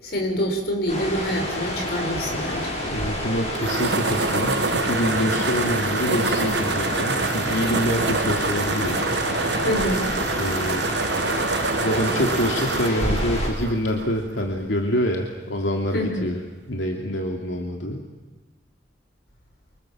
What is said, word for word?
Senin dostun değil ama hayatını çıkarmasınlar. Buna kesinlikle katılıyorum. iki bin yirmi beşte öğrencileri eksiği gelecekler. İyi günler gelecekler. Zaten çok dostluk sayılarda kötü günlerde hani görülüyor ya, o zamanlar bitiyor. Ne, ne olup ne olmadığı.